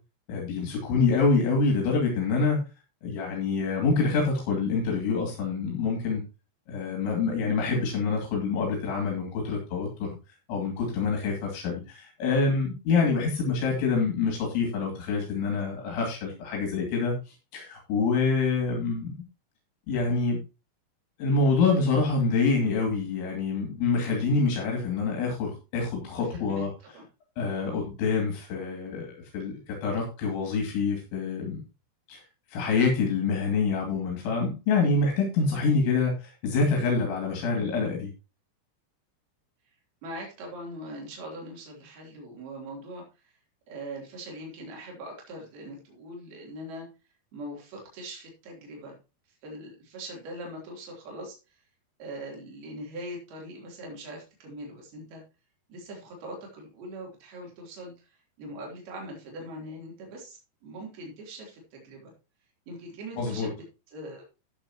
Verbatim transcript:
آآ بيمسكوني أوي، أوي لدرجة إن أنا يعني ممكن أخاف أدخل الinterview أصلًا، ممكن آآ ما ما يعني ما أحبش إن أنا أدخل مقابلة العمل من كتر التوتر أو من كتر ما أنا خايف أفشل. آمم يعني باحس بمشاعر كده مش لطيفة لو تخيلت إن أنا هافشل في حاجة زي كده، وآمم يعني الموضوع بصراحة مضايقني أوي، يعني مخلّيني مش عارف إن أنا آخُد آخُد خطوة فاهماك طبعًا. آآ قُدّام في في ال كترقّي وظيفي في في حياتي المهنية عمومًا، فيعني محتاج تنصحيني كده إزاي أتغلّب على مشاعر القلق دي. معاك طبعًا، وإن شاء الله نوصل لحل، وموضوع آآ الفشل يمكن أحب أكتر إنك تقول إن أنا ما وفقتش في التجربة، فالفشل ده لمّا توصل خلاص آآ لنهاية طريق مثلًا مش عارف تكمّله، بس أنت لسه في خطواتك الأولى وبتحاول توصل لمقابلة عمل، فده معناه إن أنت بس ممكن تفشل في التجربة. يمكن كلمة فشل مضبوط. بت